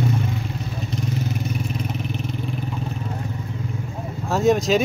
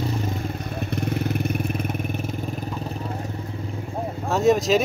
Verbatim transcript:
हाँ जी अब छेरी